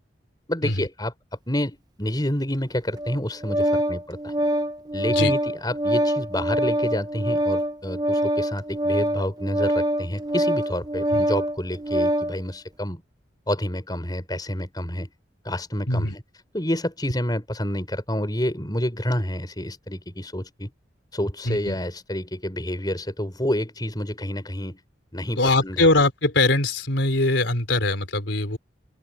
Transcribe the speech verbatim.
But हुँ। देखिए, आप अपने निजी ज़िंदगी में क्या करते हैं, उससे मुझे फ़र्क नहीं पड़ता है। लेकिन जी। यदि आप ये चीज़ बाहर लेके जाते हैं और अ, दूसरों के साथ एक भेदभाव की नज़र रखते हैं, किसी भी तौर पे हुँ, जॉब को लेके कि भाई मुझसे कम औहदे में कम है, पैसे में कम है, कास्ट में कम हुँ, है, तो ये सब चीज़ें मैं पसंद नहीं करता हूँ और ये मुझे घृणा है ऐसी इस तरीके की सोच की सोच से हुँ। या इस तरीके के बिहेवियर से, तो वो एक चीज़ मुझे कहीं न कहीं नहीं तो पसंद आपके है। और आपके पेरेंट्स में ये अंतर है मतलब ये वो